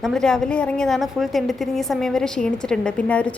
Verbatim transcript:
നമ്മൾ രാവിലെ ഇറങ്ങിയതാണ്. ഫുൾ തെണ്ടിത്തിരിഞ്ഞ് സമയം വരെ ക്ഷീണിച്ചിട്ടുണ്ട്. പിന്നെ ഒരു